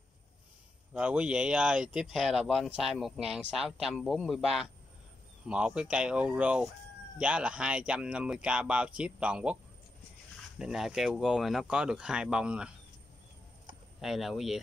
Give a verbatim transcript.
Rồi quý vị ơi, tiếp theo là bonsai một nghìn sáu trăm bốn mươi ba, một cái cây Euro, giá là hai trăm năm mươi k bao ship toàn quốc. Đây nè, cây Euro này nó có được hai bông nè. Đây là quý vị